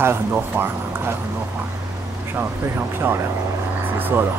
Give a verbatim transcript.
开了很多花，开了很多花，上非常漂亮，紫色的。